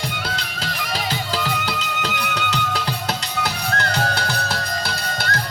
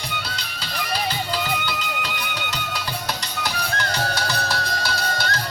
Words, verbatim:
(no speech)